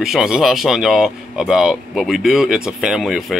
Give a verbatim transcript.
Sean, this is how I was telling y'all about what we do. It's a family affair.